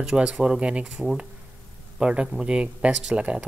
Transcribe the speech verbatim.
Choice for organic food product मुझे best लगा है।